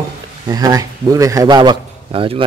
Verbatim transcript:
hai mươi hai, bước lên hai mươi ba bậc. Đó, chúng ta